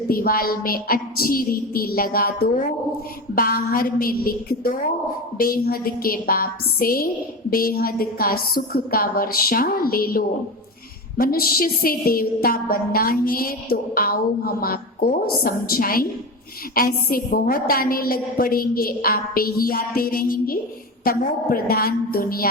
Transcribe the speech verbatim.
दीवार में अच्छी रीति लगा दो, बाहर में लिख दो, बेहद के बाप से बेहद का सुख का वर्षा ले लो। मनुष्य से देवता बनना है तो आओ हम आपको समझाएं। ऐसे बहुत आने लग पड़ेंगे, आप पे ही आते रहेंगे। तमो प्रधान दुनिया